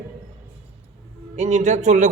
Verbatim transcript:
ইঞ্জিনটা চললে